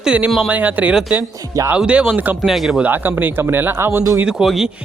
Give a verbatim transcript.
ನಿಮ್ಮ ಮನೆ ಹತ್ರ ಇರುತ್ತೆ, ಯಾವುದೇ ಒಂದು ಕಂಪ್ನಿ ಆಗಿರ್ಬೋದು, ಆ ಕಂಪ್ನಿ ಈ ಕಂಪ್ನಿ ಎಲ್ಲ ಆ ಒಂದು ಇದಕ್ಕೆ ಹೋಗಿ